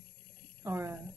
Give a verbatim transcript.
or a